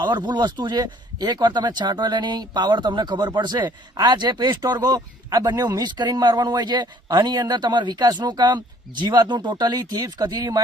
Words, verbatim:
Powerful વસ્તુ છે. એકવાર તમે છાંટો એટલે એની પાવર તમને ખબર પડશે. આ છે પેસ્ટ ઓર્ગો. આ બંને મિક્સ કરીને મારવાનું હોય છે. આની અંદર તમારા વિકાસનું કામ, જીવાતનું ટોટલી થીપ્સ, કથીરી